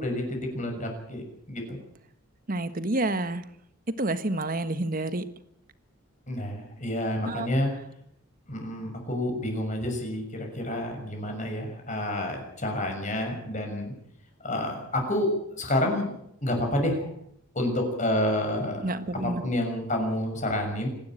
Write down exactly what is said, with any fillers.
Udah di titik meledak gi gitu. Nah itu dia, itu nggak sih malah yang dihindari? Nah, iya makanya, Oh. mhm, aku bingung aja sih kira-kira gimana ya, eee, caranya dan, eee, aku sekarang nggak papa deh untuk, eee, Nggak apa apa papa. pun yang kamu saranin.